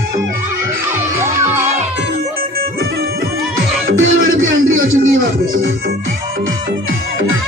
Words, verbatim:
entry వచ్చింది वापस